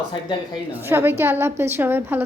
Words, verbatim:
সবাইকে আল্লাহ হাফেজ, সবাই ভালো